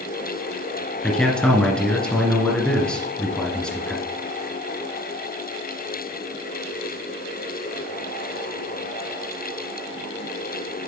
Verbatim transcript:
"I can't tell, my dear, till I know what it is," replied Mister Peck.